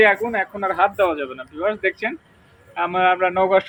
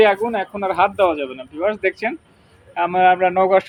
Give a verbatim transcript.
আগুন, এখন আর হাত দেওয়া যাবে না। ভিউয়ার্স দেখছেন আমরা আমরা নওগাঁ